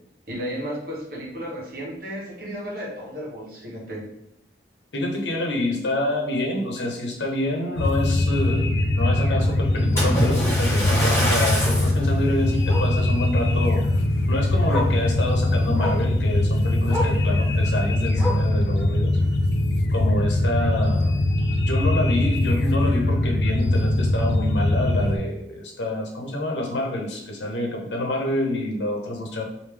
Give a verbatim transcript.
Y de ahí en más, pues, películas recientes, he querido ver la de Thunderbolts, fíjate. Fíjate que Aaron, y está bien, o sea, sí está bien, no es, eh, no es acá super película, pero sí está bien. O sea, estoy pensando en si te pasas un buen rato, no es como lo que ha estado sacando Marvel, que son películas que de plano te sales del cine de los ruidos, como esta, yo no la vi, yo no la vi porque vi en internet que estaba muy mala, la de estas, ¿cómo se llama? Las Marvels, que sale Capitana Marvel y las otras dos chavas.